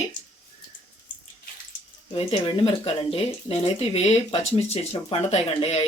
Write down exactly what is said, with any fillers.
ఇవైతే వెండి మిరపకాయలండి. నేనైతే ఇవే పచ్చిమిర్చి చేసినప్పుడు పండుతాయి కండి,